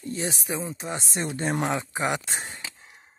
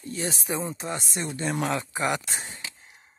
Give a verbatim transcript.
Este un traseu demarcat